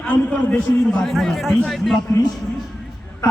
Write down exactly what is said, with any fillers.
আমি তো আর বেশি দিন বাঁচবো না, বিশ বা ত্রিশ